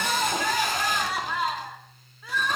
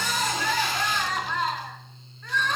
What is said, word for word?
(no speech)